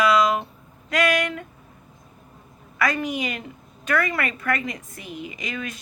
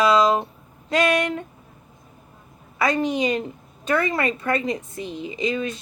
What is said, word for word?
So then, I mean, during my pregnancy, it was